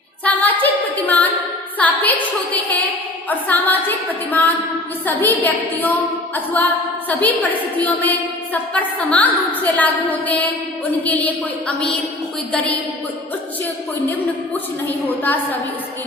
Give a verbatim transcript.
सामाजिक प्रतिमान सापेक्ष होते हैं और सामाजिक प्रतिमान वो सभी व्यक्तियों अथवा सभी परिस्थितियों में सब पर समान रूप से लागू होते हैं। उनके लिए कोई अमीर, कोई गरीब, कोई उच्च, कोई निम्न कुछ नहीं होता, सभी उसके